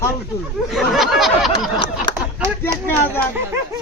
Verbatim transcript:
ফালতু